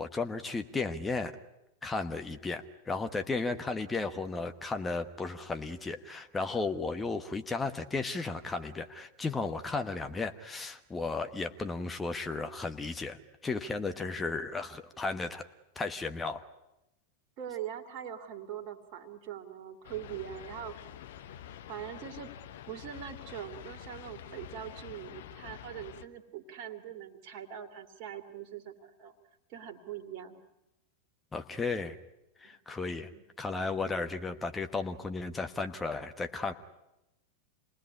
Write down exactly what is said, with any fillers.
我专门去电影院看了一遍，然后在电影院看了一遍以后呢，看的不是很理解，然后我又回家在电视上看了一遍，尽管我看了两遍，我也不能说是很理解。这个片子真是拍的太太玄妙了。对，然后它有很多的反转啊、推理啊，然后反正就是不是那种就像那种肥皂剧，你看或者你甚至不看就能猜到它下一步是什么那种，就很不一样。OK， 可以，看来我得这个把这个《盗梦空间》再翻出来再看。